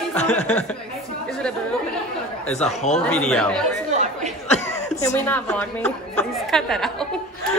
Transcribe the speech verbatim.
Is it a boob? It's a whole video. Can we not vlog me? Please cut that out.